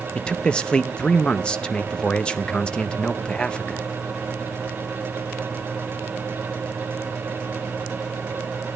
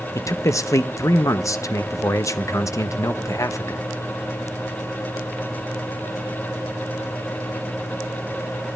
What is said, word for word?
It took this fleet three months to make the voyage from Constantinople to Africa.